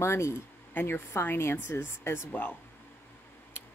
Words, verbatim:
money and your finances as well.